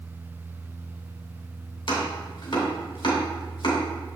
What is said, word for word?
(no speech)